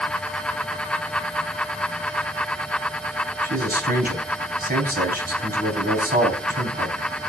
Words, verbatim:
She is a stranger. Sam said she's come to live with Old Sol at the Turnpike.